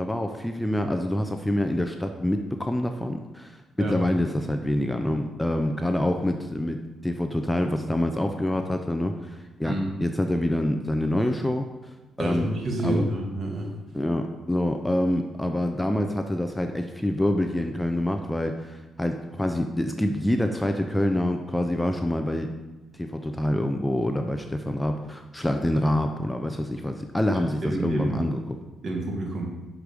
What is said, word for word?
Da war auch viel, viel mehr, also du hast auch viel mehr in der Stadt mitbekommen davon. Mittlerweile ja. ist das halt weniger, ne? Ähm, gerade auch mit, mit T V Total, was damals aufgehört hatte, ne? Ja, mhm. jetzt hat er wieder seine neue Show. Ja, ähm, ich gesehen, aber, ja. ja, so, ähm, aber damals hatte das halt echt viel Wirbel hier in Köln gemacht, weil halt quasi, es gibt jeder zweite Kölner quasi war schon mal bei T V Total irgendwo oder bei Stefan Raab, Schlag den Raab oder weiß was ich was. Alle haben sich das Im, irgendwann im, angeguckt. Im Publikum.